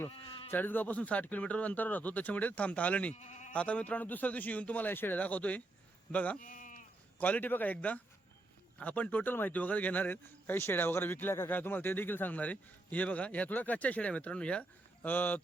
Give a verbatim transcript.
चाळीसगावपासून साठ किलोमीटर अंतर राहतो, त्याच्यामुळे थांबता आलं नाही. आता मित्रांनो दुसऱ्या दिवशी येऊन तुम्हाला या शेळ्या दाखवतोय. बघा क्वालिटी बघा एकदा. आपण टोटल माहिती वगैरे घेणार आहेत, काही शेळ्या वगैरे विकल्या का काय तुम्हाला ते देखील सांगणार आहे. हे बघा ह्या थोड्या कच्च्या शेळ्या मित्रांनो, ह्या